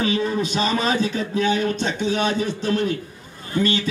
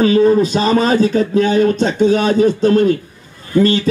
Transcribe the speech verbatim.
సామాజిక న్యాయం చక్కగా చేస్తామని మీ